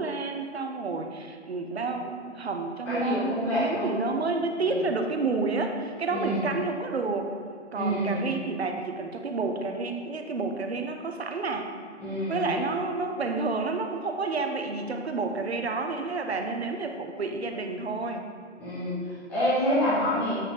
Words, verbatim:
lên xong rồi bao hầm trong bao thì nó mới mới tiết ra được cái mùi á, cái đó mình canh không có được. Còn cà ri thì bà chỉ cần cho cái bột cà ri, như cái bột cà ri nó có sẵn mà, với lại nó nó bình thường lắm, nó cũng không có gia vị gì trong cái bột cà ri đó, nên thế là bà nên nếm theo khẩu vị gia đình thôi. Ừ. Ê, thế là món này